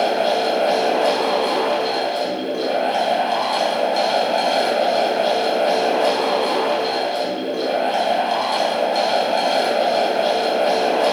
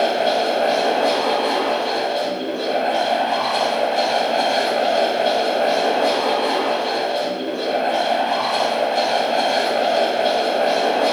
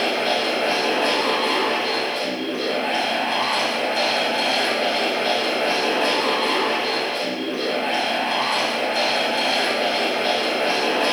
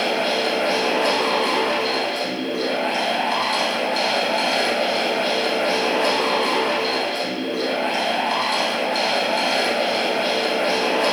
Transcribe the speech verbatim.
(no speech)